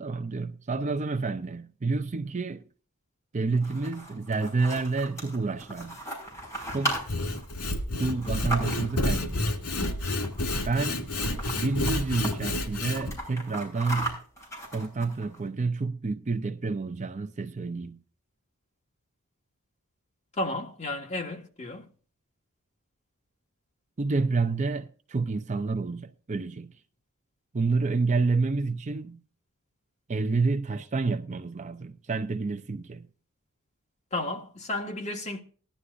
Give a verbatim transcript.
Tamam diyorum. Sadrazam Efendi, biliyorsun ki devletimiz zelzelelerle çok uğraştılar. Çok kul vatandaşımızı kaybettik. Ben bin dokuz yüz yıl içerisinde tekrardan Konstantinopol'de çok büyük bir deprem olacağını size söyleyeyim. Tamam, yani evet diyor. Bu depremde çok insanlar olacak, ölecek. Bunları engellememiz için evleri taştan yapmamız lazım. Sen de bilirsin ki. Tamam, sen de bilirsin